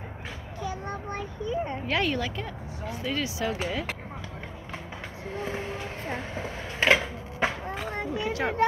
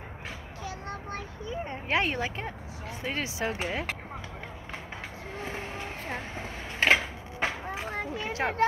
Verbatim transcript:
Right here. Yeah, you like it? They do so good. Ooh, good job.